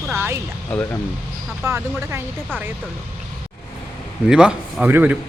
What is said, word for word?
മണിക്കൂർ ആയില്ല. അതെ, അപ്പോൾ അതും കൂടെ കഴിഞ്ഞിട്ടേ പറയത്തുള്ളൂ. നീ വാ, അവര് വരും.